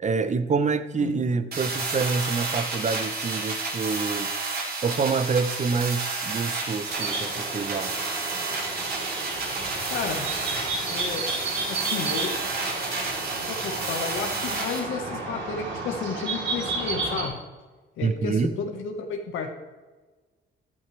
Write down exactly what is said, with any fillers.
É, e como é que e foi essa experiência na faculdade que você. Qual foi a matéria que você mais gostou, assim, que você fez lá? Cara, é, assim, eu, como eu posso falar, eu acho que mais essas matérias que, tipo assim, não tinha muito conhecimento, sabe? É, porque assim, Uhum. toda a vida eu trabalhei com parte